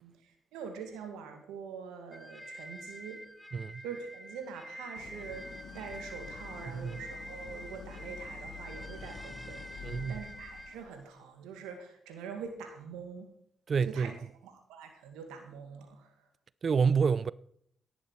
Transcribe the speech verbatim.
因为我之前玩过拳击，嗯，就是拳击哪怕是戴着手套，然后有时候如果打擂台的话也会戴头盔，嗯，但是还是很疼，就是整个人会打懵，对对就台风跑过来可能就打懵了。对，我们不会，我们不会。